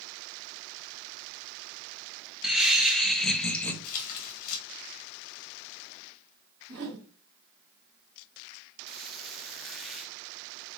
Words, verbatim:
(no speech)